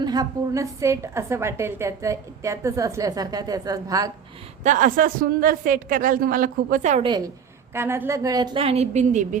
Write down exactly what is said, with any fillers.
हा पूर्ण सेट असं वाटेल, त्याचा त्यातच असल्यासारखा त्याचाच भाग. तर असं सुंदर सेट करायला तुम्हाला खूपच आवडेल. कानातलं, गळ्यातलं आणि बिंदी.